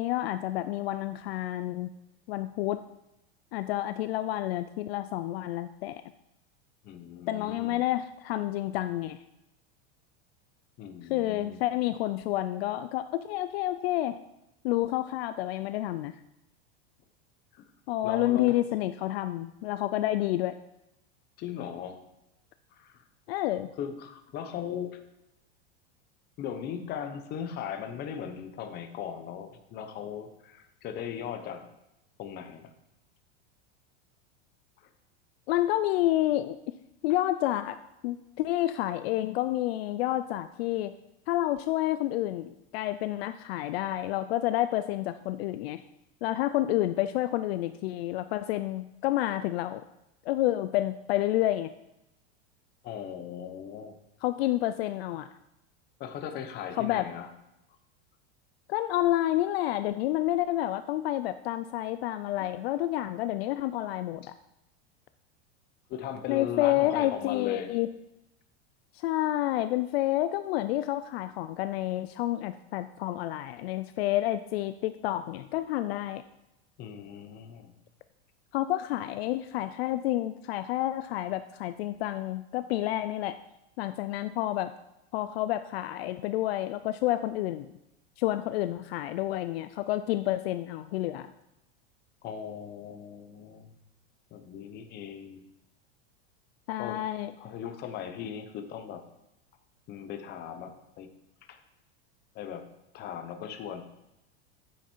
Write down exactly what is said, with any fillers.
ก็อาจจะแบบมีวันอังคารวันพุธอาจจะอาทิตย์ละวันหรืออาทิตย์ละสองวันแล้วแต่แต่น้องยังไม่ได้ทำจริงจังไงคือแค่มีคนชวนก็ก็โอเคโอเคโอเครู้คร่าวๆแต่ว่ายังไม่ได้ทำนะเพราะว่ารุ่นพี่ที่สนิทเขาทำแล้วเขาก็ได้ดีด้วยจริงเหรอเออคือแล้วเขาเดี๋ยวนี้การซื้อขายมันไม่ได้เหมือนสมัยก่อนแล้วแล้วเขาจะได้ยอดจากตรงไหนอะมันก็มียอดจากที่ขายเองก็มียอดจากที่ถ้าเราช่วยคนอื่นกลายเป็นนักขายได้เราก็จะได้เปอร์เซ็นต์จากคนอื่นไงแล้วถ้าคนอื่นไปช่วยคนอื่นอีกทีแล้วเปอร์เซ็นต์ก็มาถึงเราก็คือเป็นไปเรื่อยๆไงอ๋อเขากินเปอร์เซ็นต์เอาอ่ะแล้วเขาจะไปขายเขาที่ไหนแบบอะก็ออนไลน์นี่แหละเดี๋ยวนี้มันไม่ได้แบบว่าต้องไปแบบตามไซต์ตามอะไรเพราะทุกอย่างก็เดี๋ยวนี้ก็ทำออนไลน์หมดอ่ะคือทำเป็นในเฟร้านของซใคไอรของจีมันเลยใช่เป็นเฟซก็เหมือนที่เขาขายของกันในช่องแอดแพลตฟอร์มออนไลน์ในเฟซไอจีติ๊กตอกเนี่ยก็ทำได้อืมเขาก็ขายขายแค่จริงขายแค่ขายแบบขายจริงจังก็ปีแรกนี่แหละหลังจากนั้นพอแบบพอเขาแบบขายไปด้วยแล้วก็ช่วยคนอื่นชวนคนอื่นมาขายด้วยเงี้ยเขาก็กินเปอร์เซ็นต์เอาที่เหลืออ๋อแบบนี้นี่เองใช่ก็ยุคสมัยพี่นี่คือต้องแบบอืมไปถามอะไปไปแบบถามแล้วก็ชวน